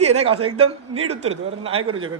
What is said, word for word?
नाही का असं एकदम नीट उत्तर देतो, कारण नाही करू शकत.